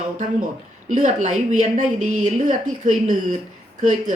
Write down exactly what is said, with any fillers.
ทั้งหมดเลือดไหลเวียนได้ดีเลือดที่เคยหนืดเคยเกิด